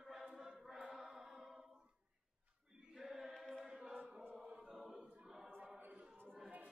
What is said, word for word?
on the ground. We can't afford those lies.